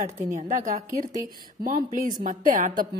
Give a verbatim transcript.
ಆಡ್ತೀನಿ ಅಂದಾಗ ಕೀರ್ತಿ ma'am please ಮತ್ತೆ ಆ ತಪ್ಪು